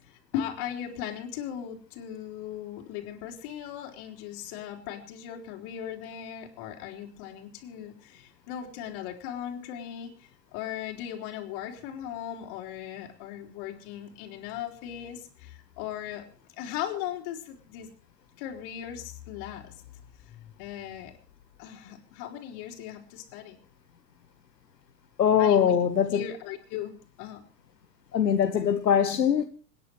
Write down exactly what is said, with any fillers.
Uh, are you planning to to live in Brazil and just uh, practice your career there, or are you planning to move to another country, or do you want to work from home, or or working in an office, or how long does these careers last? Uh, how many years do you have to study? And in which Oh, that's a, year are you? Uh, I mean, that's a good question.